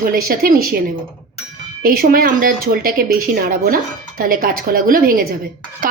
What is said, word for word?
ঝোলের সাথে মিশিয়ে নেব। এই সময় আমরা ঝোলটাকে বেশি নাড়াবো না, তাহলে কাঁচকলাগুলো ভেঙে যাবে।